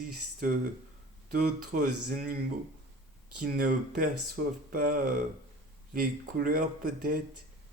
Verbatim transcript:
existe d'autres animaux qui ne perçoivent pas les couleurs peut-être